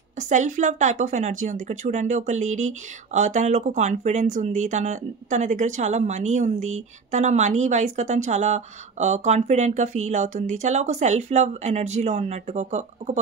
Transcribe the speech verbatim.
Self love type of energy ఉంది ఇక్కడ చూడండి. ఒక లేడీ తనలో ఒక కాన్ఫిడెన్స్ ఉంది, తన తన దగ్గర చాలా మనీ ఉంది, తన మనీ వైజ్గా తను చాలా కాన్ఫిడెంట్గా ఫీల్ అవుతుంది, చాలా ఒక సెల్ఫ్ లవ్ ఎనర్జీలో ఉన్నట్టుగా ఒక ఒక